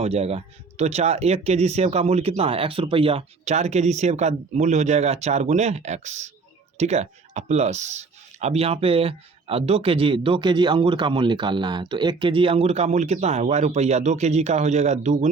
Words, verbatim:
हो जाएगा। तो चार एक के जी सेब का मूल्य कितना है, एक्स रुपया। चार के जी सेब का मूल्य हो जाएगा चार गुने एक्स, ठीक है। अब प्लस अब यहाँ पे दो के जी दो के जी अंगूर का मूल्य निकालना है। तो एक के जी अंगूर का मूल्य कितना है, वाई रुपया। दो के जी का हो जाएगा दो गुने